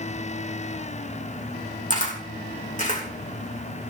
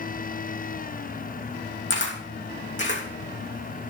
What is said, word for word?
(no speech)